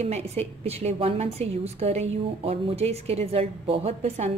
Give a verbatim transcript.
मैं इसे पिछले वन मंथ से यूज़ कर रही हूँ और मुझे इसके रिज़ल्ट बहुत पसंद